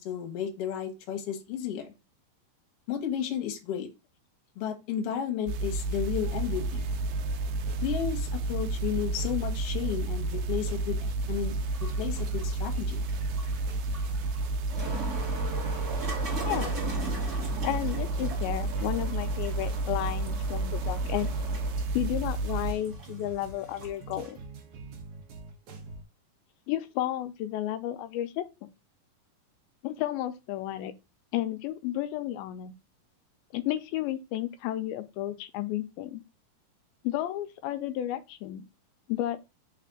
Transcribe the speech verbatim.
to make the right choices easier. Motivation is great, but environment is the real M V P. Clear's approach removes so much shame and replace it with I mean replace it with strategy. Yeah. And just to share, one of my favorite lines from the book is you do not rise to the level of your goal. You fall to the level of your system. It's almost poetic and bru- brutally honest. It makes you rethink how you approach everything. Goals are the direction, but